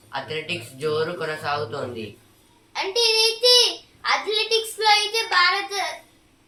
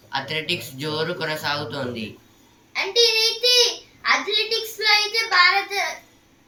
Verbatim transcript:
Athletics జోరు కొనసాగుతోంది. అంటే ఇదైతే అథ్లెటిక్స్ లో అయితే భారత